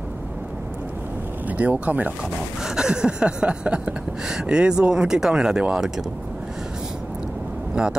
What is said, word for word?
ビデオカメラかな映像向けカメラではあるけど、あ